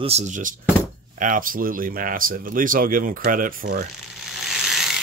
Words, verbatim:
This is just absolutely massive. At least I'll give them credit for